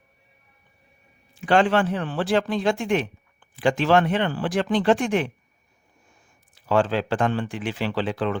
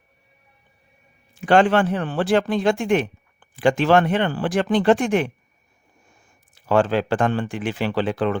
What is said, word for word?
गालिवान हिरण, मुझे अपनी गति दे। गतिवान हिरण, मुझे अपनी गति दे। और वह प्रधानमंत्री ली फेंग को लेकर उड़